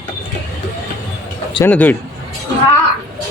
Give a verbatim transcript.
છે ને ધૂળ? હા.